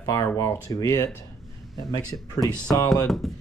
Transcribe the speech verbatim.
firewall to it. That makes it pretty solid.